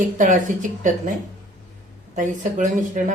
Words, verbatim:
एक तळाशी चिकटत नाही. आता हे सगळं मिश्रण